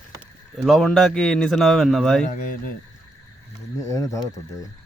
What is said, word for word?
লবণটা কি নিচে নামাবেন না ভাই? আগে এনে এনে ধরো তো দে।